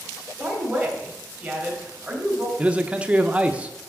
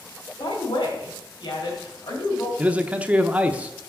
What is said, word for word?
By the way, he added, are you rolling? It is a country of ice.